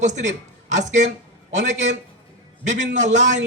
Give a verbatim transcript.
উপস্থিতি আজকে অনেকে বিভিন্ন লাইন